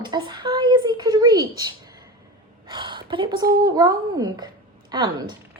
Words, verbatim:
as high as he could reach. But it was all wrong. And